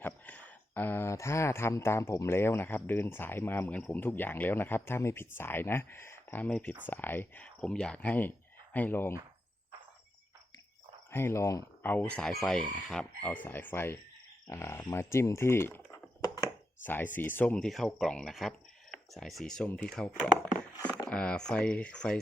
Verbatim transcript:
ครับถ้าทำตามผมแล้วนะครับเดินสายมาเหมือนผมทุกอย่างแล้วนะครับถ้าไม่ผิดสายนะถ้าไม่ผิดสายผมอยากให้ให้ลองให้ลองเอาสายไฟนะครับเอาสายไฟมาจิ้มที่สายสีส้มที่เข้ากล่องนะครับสายสีส้มที่เข้ากล่องไฟไฟ